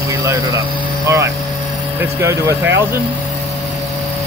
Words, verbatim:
we load it up. All right, let's go to a thousand.